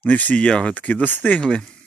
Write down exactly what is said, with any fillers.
Не всі ягодки достигли.